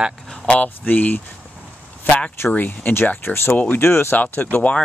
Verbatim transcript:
off the factory injector. So what we do is I'll take the wire